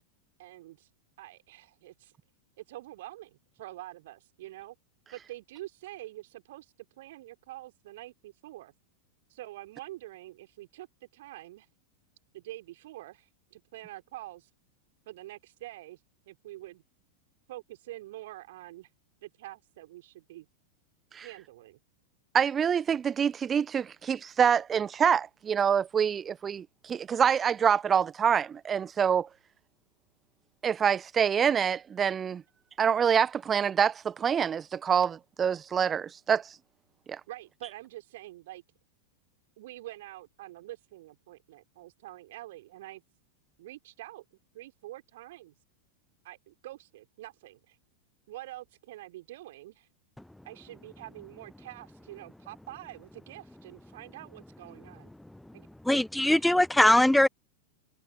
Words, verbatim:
And I, it's, it's overwhelming for a lot of us, you know, but they do say you're supposed to plan your calls the night before. So I'm wondering if we took the time the day before to plan our calls for the next day, if we would focus in more on the tasks that we should be handling. I really think the D T D two keeps that in check. You know, if we, if we, because I, I drop it all the time. And so if I stay in it, then I don't really have to plan it. That's the plan, is to call those letters. That's, yeah. Right. But I'm just saying, like, we went out on a listing appointment. I was telling Ellie, and I reached out three, four times. I ghosted, nothing. What else can I be doing? I should be having more tasks, you know, pop by with a gift and find out what's going on. Like, Lee, do you do a calendar